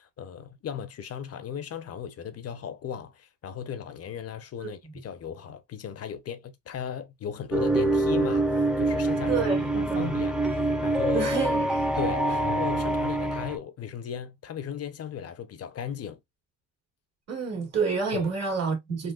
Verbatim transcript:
呃，要么去商场，因为商场我觉得比较好逛，然后对老年人来说呢也比较友好，毕竟它有电，它有很多的电梯嘛，就是上下楼对，很方便。然后对，然后商场里面它还有卫生间，它卫生间相对来说比较干净。嗯，对，然后也不会让老人去